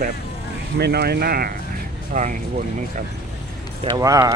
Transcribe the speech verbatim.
แบบไม่น้อยหน้าทางวนเหมือนกันแต่ว่า